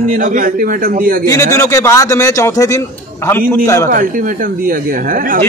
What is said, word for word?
दिनों का अल्टीमेटम दिया गया, तीन दिनों के बाद में चौथे दिन हम खुद का अल्टीमेटम दिया गया है।